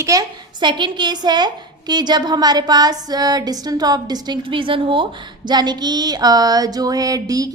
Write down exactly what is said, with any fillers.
ठीक है। Second case है कि जब हमारे पास डिस्टेंस ऑफ डिस्टिंक्ट विजन हो, यानी कि जो है डी